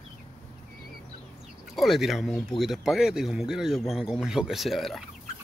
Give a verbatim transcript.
O le tiramos un poquito de espagueti, como quiera ellos van a comer lo que sea, ¿verdad?